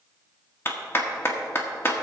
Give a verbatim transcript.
(no speech)